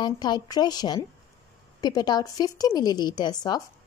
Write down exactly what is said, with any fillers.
Tank titration. Pipette out fifty milliliters of